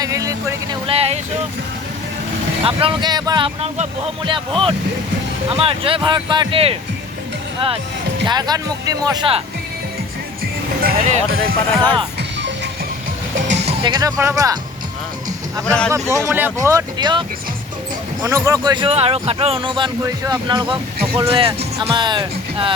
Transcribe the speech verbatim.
Rally কৰি কিনে ওলাই আহিছোঁ। আপোনালোকে এবাৰ আপোনালোকৰ বহুমূলীয়া ভোট আমাৰ জয় ভাৰত পাৰ্টিৰ ঝাৰখণ্ড মুক্তি মৰ্চা তেখেতৰ ফালৰ পৰা আপোনালোকৰ বহুমূলীয়া ভোট দিয়ক অনুগ্ৰহ কৰিছোঁ আৰু কাটৰ অনুবাদ কৰিছোঁ আপোনালোকক সকলোৱে আমাৰ